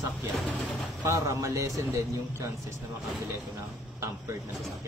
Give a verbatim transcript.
sakyan para malesen din yung chances na makabili ko ng tampered na sasakyan.